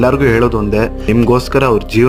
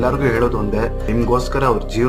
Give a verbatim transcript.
ಎಲ್ಲರಿಗೂ ಹೇಳೋದೊಂದೇ, ನಿಮ್ಗೋಸ್ಕರ ಅವ್ರ ಜೀವನ